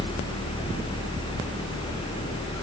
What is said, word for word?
(no speech)